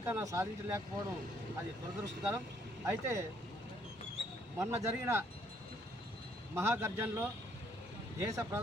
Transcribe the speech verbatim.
ఇంకా సాధించలేకపోవడం అది దురదృష్టకరం. అయితే మొన్న జరిగిన మహాగర్జనలో దేశ